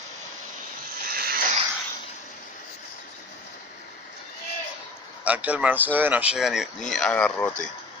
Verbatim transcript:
Aquel Mercedes no llega ni, ni a garrote.